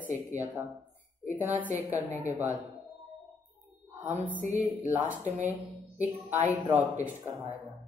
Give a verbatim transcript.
Check किया था। इतना चेक करने के बाद हमसे लास्ट में एक आई ड्रॉप टेस्ट करवाया गया।